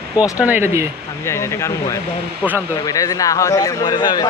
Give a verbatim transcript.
কষ্ট না এটা দিয়ে আমি জানি না এটা কার মোবাইল প্রশান্ত এটা যদি না হয় তাহলে মরে যাবে